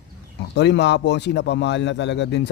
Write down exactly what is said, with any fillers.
Actually mga ponsi, napamahal na talaga din sa